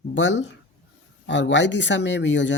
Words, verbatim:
बल और y दिशा में वियोजन